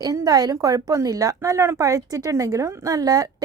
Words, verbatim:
എന്തായാലും കുഴപ്പമൊന്നുമില്ല. നല്ലോണം പഴുത്തിട്ടുണ്ടെങ്കിലും നല്ല